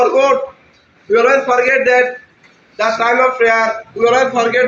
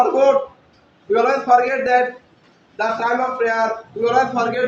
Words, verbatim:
for God. We always forget that the time of prayer. We always forget